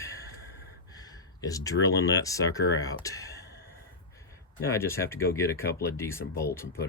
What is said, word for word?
is drilling that sucker out. Now I just have to go get a couple of decent bolts and put